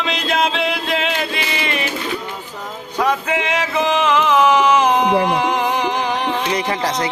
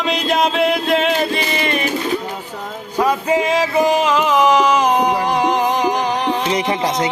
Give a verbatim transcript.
আমি যাবে যেদিন সাথে গো এইখানটা